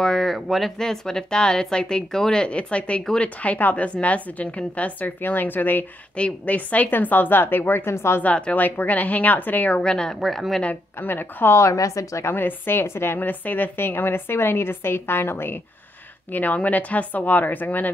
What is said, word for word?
or what if this, what if that? It's like they go to, it's like they go to type out this message and confess their feelings, or they, they, they psych themselves up. They work themselves up. They're like, we're going to hang out today, or we're going to, we're, I'm going to, I'm going to call or message. Like, I'm going to say it today. I'm going to say the thing. I'm going to say what I need to say finally. You know, I'm going to test the waters. I'm going to